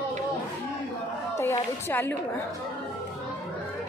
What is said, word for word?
तैयारी चालू है।